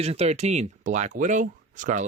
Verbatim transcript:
Division thirteen, Black Widow, Scarlet